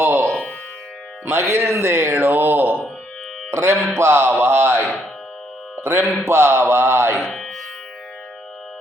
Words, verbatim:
மகிழ்ந்தேளோ ரெம்பாவாய் ரெம்பாவாய்.